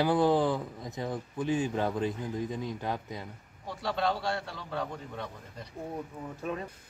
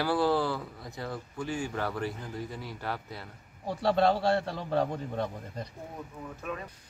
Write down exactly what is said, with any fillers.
हमको अच्छा पुली दी बराबर है इसने दुई तो नहीं टाप ते है ना उतला बराबर का है तलो बराबर ही बराबर है फिर